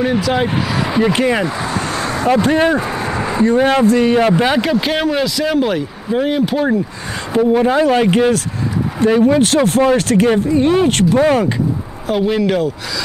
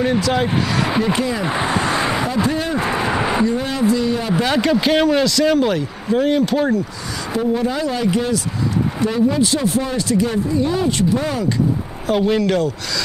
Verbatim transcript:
inside, you can. Up here, you have the uh, backup camera assembly, very important. But what I like is they went so far as to give each bunk a window.